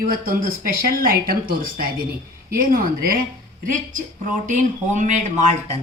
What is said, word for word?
ಇವತ್ತೊಂದು special item ತೋರಿಸ್ತಾ ಇದ್ದೀನಿ. ಏನು ಅಂದರೆ rich protein home made malt ಅಂತ.